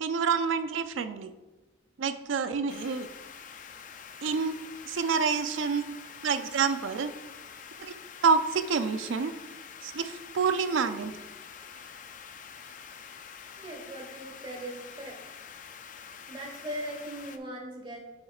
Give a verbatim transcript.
environmentally friendly, like uh, in, uh, incineration, for example, toxic emission if poorly managed. Yes, what you said is correct. That's where I think nuance get